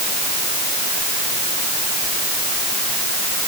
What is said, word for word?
(no speech)